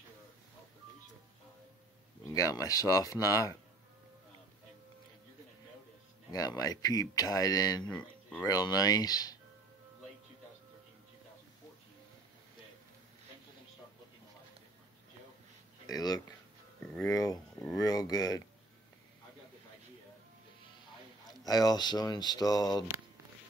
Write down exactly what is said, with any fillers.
Got my soft knock. Got my peep tied in real nice. They look real, real good. I also installed